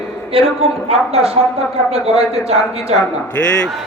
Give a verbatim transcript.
এরকম আপনার সন্তানকে আপনি গড়াইতে চান কি চান না? ঠিক।